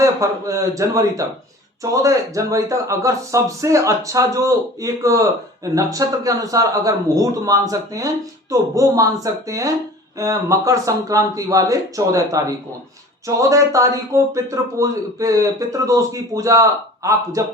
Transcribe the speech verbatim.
जनवरी तक चौदह जनवरी तक अगर सबसे अच्छा जो एक नक्षत्र के अनुसार अगर मुहूर्त मान सकते हैं तो वो मान सकते हैं मकर संक्रांति वाले चौदह तारीख को। चौदह तारीख को पितृ पितृदोष की पूजा आप जब